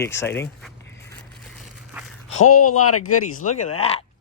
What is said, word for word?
Exciting. Whole lot of goodies. Look at that.